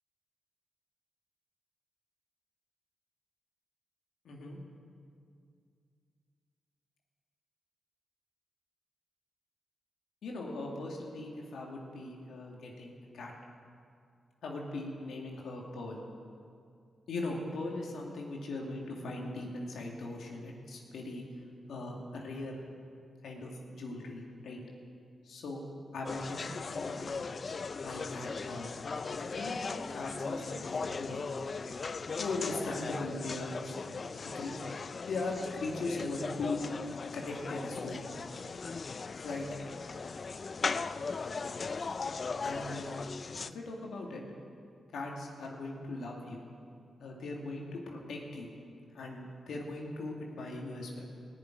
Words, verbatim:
Mhm. You know, uh, personally, if I would be uh, getting a cat, I would be naming her Pearl. You know, Pearl is something which you're going to find deep inside the ocean. It's very uh, rare kind of jewelry, right? So I would just name my cat Pearl. And the cat also belongs to me. So just as I would name my dog. Okay. They are the creatures who are too connected as well, right? And um, if we talk about it, cats are going to love you. Uh, they are going to protect you, and they are going to admire you as well.